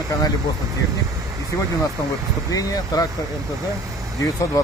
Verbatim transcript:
На канале Boston Technic. И сегодня у нас новое поступление трактор эн тэ зэ девятьсот двадцать.